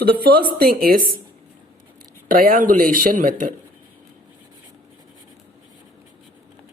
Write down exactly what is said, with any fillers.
So the first thing is triangulation method.